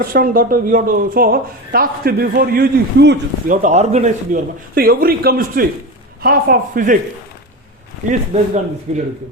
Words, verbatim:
that we have to, so task before you is huge. You have to organize in your mind. So every chemistry, half of physics is based on this period.